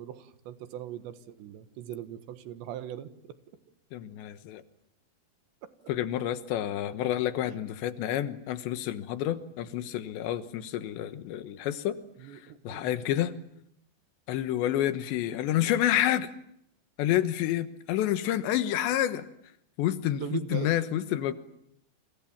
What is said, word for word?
بيروح ثالثة ثانوي درس الفيزياء اللي ما بيفهمش منه حاجة ده. يا نهار ازرق. فاكر مرة يا اسطى، مرة قال لك واحد من دفعتنا قام قام في نص المحاضرة، قام في نص ال- اه في نص ال- ال- الحصة. راح قايم كده، قال له قال له يا ابني في ايه؟ قال له انا مش فاهم اي حاجة. قال له يا ابني في ايه؟ قال له انا مش فاهم اي حاجة. في وسط ال- في طب وسط انت الناس، في وسط المب...